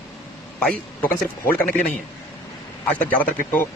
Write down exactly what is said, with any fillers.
भाई टोकन सिर्फ होल्ड करने के लिए नहीं है। आज तक ज्यादातर क्रिप्टो